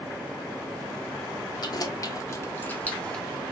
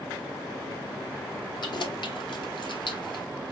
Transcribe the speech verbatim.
(no speech)